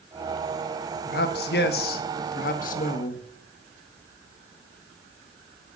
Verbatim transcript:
Perhaps yes, perhaps no.